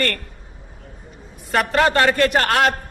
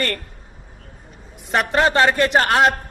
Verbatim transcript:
सतरा तारखेच्या आत